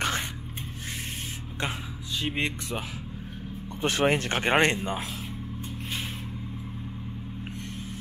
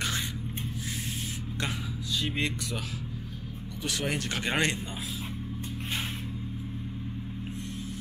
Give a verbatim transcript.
か シービーエックス は今年はエンジンかけられへんな。